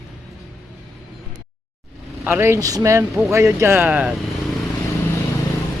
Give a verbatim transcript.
Arrangement po kayo dyan.